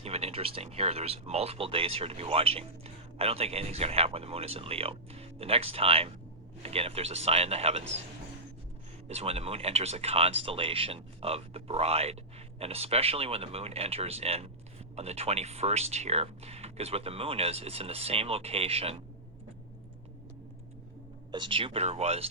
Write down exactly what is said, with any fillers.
even interesting here. There's multiple days here to be watching. I don't think anything's going to happen when the moon is in Leo. The next time, again, if there's a sign in the heavens, is when the moon enters a constellation of the Bride. And especially when the moon enters in on the twenty-first here, because what the moon is, it's in the same location as Jupiter was